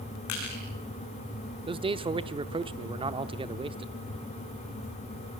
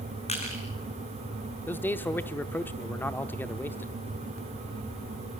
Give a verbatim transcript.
Those days for which you reproached me were not altogether wasted.